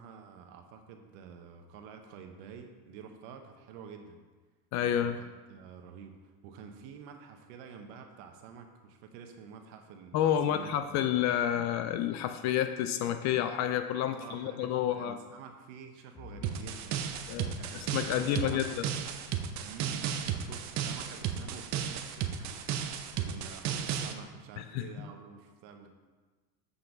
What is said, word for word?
اعتقد آه، قلعة قايتباي دي رحتها كانت حلوة جدا. ايوه. كانت آه، رهيبة. وكان في متحف كده جنبها بتاع سمك، مش فاكر اسمه، متحف هو الأسماك. متحف ال- الحفريات السمكية أو حاجة كلها اه متحنطة تقريبا كان جوه. السمك فيه شكله غريب جدا. أسماك قديمة جدا. مم. شفت سمكة بأسنان وبتضحك، اللي حوض السمك مش عارف ايه، او شفتها قبل